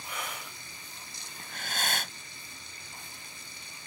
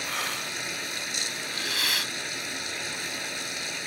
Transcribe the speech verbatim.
(no speech)